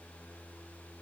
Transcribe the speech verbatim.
(no speech)